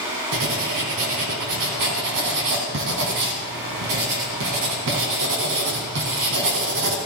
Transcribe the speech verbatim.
(no speech)